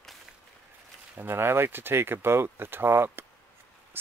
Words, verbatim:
And then I like to take about the top